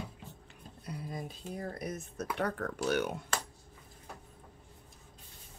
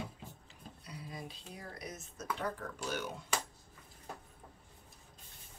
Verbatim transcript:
And here is the darker blue.